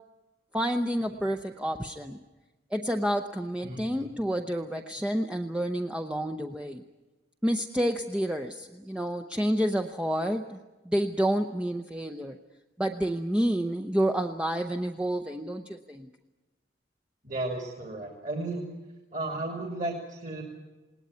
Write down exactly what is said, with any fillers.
finding a perfect option. It's about committing to a direction and learning along the way. Mistakes, dithers, you know, changes of heart, they don't mean failure, but they mean you're alive and evolving, don't you think? That is correct. I mean, uh, I would like to